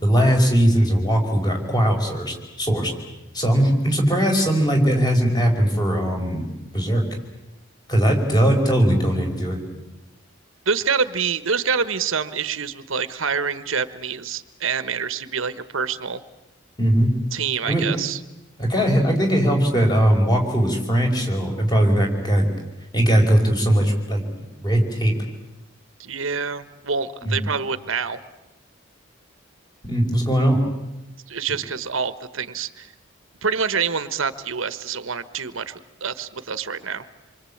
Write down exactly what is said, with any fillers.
the last seasons of Wakfu got crowdsourced. sourced. So I'm, I'm surprised something like that hasn't happened for um, Berserk, because I, I totally donate to it. There's gotta be there's gotta be some issues with like hiring Japanese animators to be like your personal mm-hmm. team, I, I mean, guess. I kind of I think it helps that um, Wakfu is French, so they probably got, got ain't got to go through so much like red tape. Yeah, well, they probably would now. Mm, what's going on? It's just because all of the things, pretty much anyone that's not the U S doesn't want to do much with us with us right now.